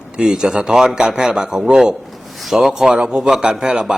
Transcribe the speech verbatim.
ที่จะสะท้อนการแพร่ระบาดของโรคสบคเราพบว่าการแพร่ระบาด